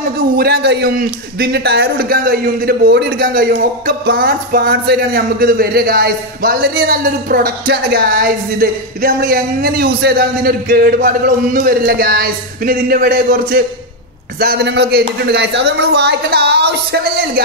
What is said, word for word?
നമുക്ക് ഊരാൻ കഴിയും, ഇതിന്റെ ടയർ എടുക്കാൻ കഴിയും, ഇതിന്റെ ബോഡി എടുക്കാൻ കഴിയും, ഒക്കെ പാർട്സ് പാർട്സ് ആയിട്ടാണ് നമുക്ക് ഇത് വരിക ഗായ്സ്. വളരെ നല്ലൊരു പ്രൊഡക്റ്റ് ആണ് ഗായ്സ് ഇത്. ഇത് നമ്മൾ എങ്ങനെ യൂസ് ചെയ്താലും ഇതിനൊരു കേടുപാടുകളൊന്നും വരില്ല ഗായ്സ്. പിന്നെ ഇതിന്റെ ഇവിടെ കുറച്ച് സാധനങ്ങളൊക്കെ എഴുതിയിട്ടുണ്ട് ഗായ്സ്, അത് നമ്മൾ വായിക്കേണ്ട ആവശ്യമില്ല.